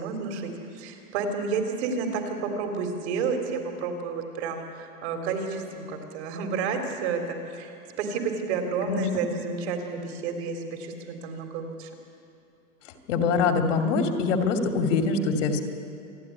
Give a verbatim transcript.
внушить. Поэтому я действительно так и попробую сделать. Я попробую вот прям э, количеством как-то брать все это. Спасибо тебе огромное за эту замечательную беседу. Я себя чувствую намного лучше. Я была рада помочь, и я просто уверена, что у тебя все